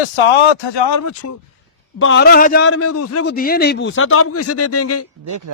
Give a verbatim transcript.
सात हजार में बारह हजार में दूसरे को दिए नहीं पूछा तो आप कैसे दे देंगे? देख ले।